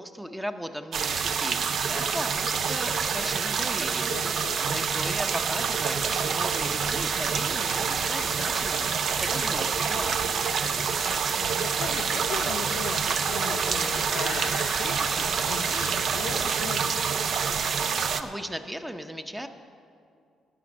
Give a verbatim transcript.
и работа многих людей. Это большое доверие. Но история показывает, что новые люди со временем могут стать значимыми. Это много важно. Скажи, какой там творческий Обычно первыми замечают